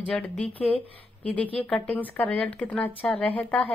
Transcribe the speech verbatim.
Result दिखे कि देखिए कटिंग्स का रिजल्ट कितना अच्छा रहता है।